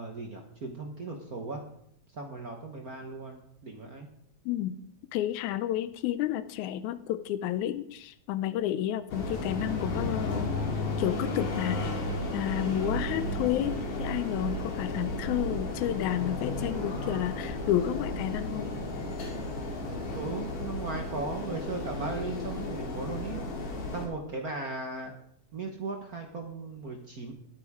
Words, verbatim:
ờ, gì nhỉ, truyền thông kỹ thuật số á, xong rồi lọt top mười ba luôn, đỉnh vãi. Ừ. Thấy Hà lúc ấy thi rất là trẻ luôn, cực kỳ bản lĩnh. Và mày có để ý là phần thi tài năng của các ờ, kiểu cứ tưởng là là múa hát thôi ấy. Thì ai ngờ có cả làm thơ, chơi đàn, vẽ tranh, đúng kiểu là đủ các loại tài năng luôn. Ừ, năm ngoái có người chơi cả violin xong thì mình có luôn ý. Xong rồi cái bà Miss World hai không một chín